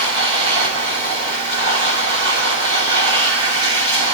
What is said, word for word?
(no speech)